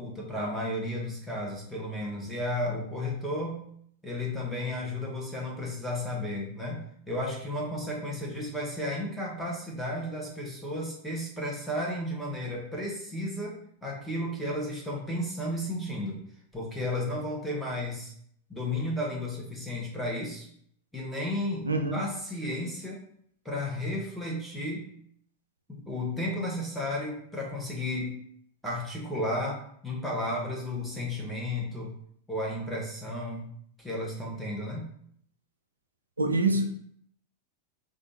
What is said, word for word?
para a maioria dos casos, pelo menos. E a, o corretor, ele também ajuda você a não precisar saber, né? Eu acho que uma consequência disso vai ser a incapacidade das pessoas expressarem de maneira precisa aquilo que elas estão pensando e sentindo, porque elas não vão ter mais domínio da língua suficiente para isso e nem Uhum. paciência para refletir o tempo necessário para conseguir articular em palavras o sentimento ou a impressão que elas estão tendo, né? Por isso,